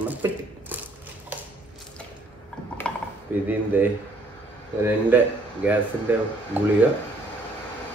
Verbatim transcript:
പെട്ടി. ഇതിൻ്റെ എൻ്റെ ഗ്യാസിൻ്റെ ഗുളിക